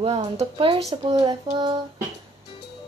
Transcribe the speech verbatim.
Wah, untuk per sepuluh level